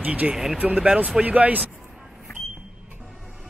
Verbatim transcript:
D J N film the battles for you guys.